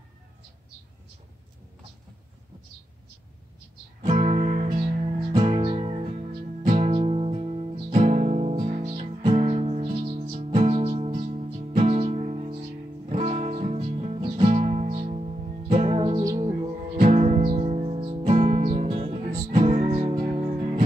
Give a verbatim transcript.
(no speech)